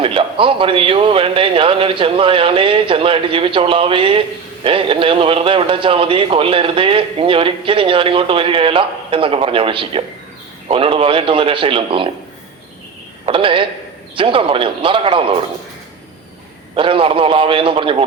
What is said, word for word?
ഇല്ല. അവൻ പറഞ്ഞു, അയ്യോ വേണ്ടേ, ഞാനൊരു ചെന്നായാണേ, ചെന്നായിട്ട് ജീവിച്ചോളാവേ, ഏഹ് എന്നെ ഒന്ന് വെറുതെ വിട്ടച്ചാ മതി, കൊല്ലരുതേ, ഇനി ഒരിക്കലും ഞാനിങ്ങോട്ട് വരികയില്ല എന്നൊക്കെ പറഞ്ഞ് അപേക്ഷിക്കുക. അവനോട് പറഞ്ഞിട്ടൊന്നും രക്ഷയില്ലെന്ന് തോന്നി. ഉടനെ സിംഹം പറഞ്ഞു, നടക്കണമെന്ന് പറഞ്ഞു. വേറെ നടന്നോളാവേ എന്നും പറഞ്ഞു